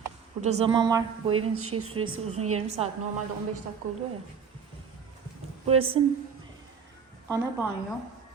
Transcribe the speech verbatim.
Burada zaman var. Bu evin şey süresi uzun, yarım saat. Normalde on beş dakika oluyor ya. Burası ana banyo.